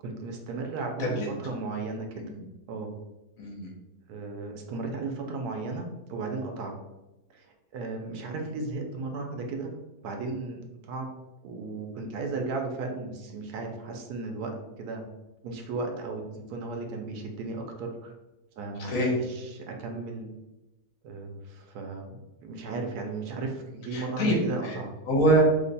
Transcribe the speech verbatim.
كنت مستمر عليه تابلت. فترة معيّنة كده، آه. اهم. آآ استمريت عليه فترة معيّنة وبعدين قطعت. آآ مش عارف ليه زهقت مرّة واحدة كده، وبعدين قطعت وكنت عايز أرجع له فعلًا، بس مش عارف، حاسس إن الوقت كده ما كانش في وقت أو التليفون هو اللي كان بيشدني أكتر، فما أوكي. عرفتش أكمّل. آآ فمش عارف، يعني مش عارف ليه مرّة واحدة طيب كده قطع. هو